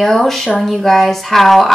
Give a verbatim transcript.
Showing you guys how